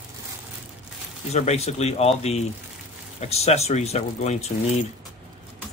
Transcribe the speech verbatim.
These are basically all the accessories that we're going to need